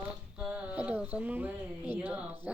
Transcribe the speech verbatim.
Hadi o zaman videomuza